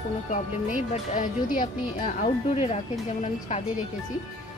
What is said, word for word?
কোনো প্রবলেম নেই। বাট যদি আপনি আউটডোরে রাখেন, যেমন আমি ছাদে রেখেছি,